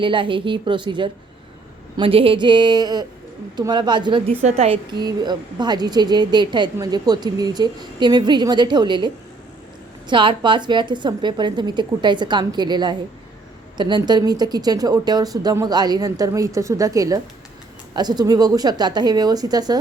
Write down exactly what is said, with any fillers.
केलेलं आहे ही प्रोसिजर. म्हणजे हे जे तुम्हाला बाजूला दिसत आहेत की भाजीचे जे देठ आहेत म्हणजे कोथिंबीरीचे ते मी फ्रीजमध्ये ठेवलेले. चार पाच वेळा ते संपेपर्यंत मी ते कुटायचं काम केलेलं आहे. तर नंतर मी इथं किचनच्या ओट्यावर सुद्धा मग आली. नंतर मग इथंसुद्धा केलं. असं तुम्ही बघू शकता. आता हे व्यवस्थित असं